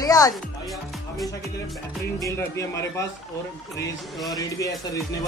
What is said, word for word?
आज हमेशा की तरह बेहतरीन डील रहती है हमारे पास और रेट भी ऐसा रीजनेबल